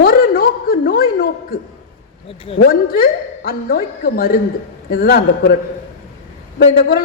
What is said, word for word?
ஒரு நோக்கு நோய் நோக்கு, ஒன்று அந்நோய்க்கு மருந்து. இதுதான் அந்த குறள். இப்ப இந்த குறள்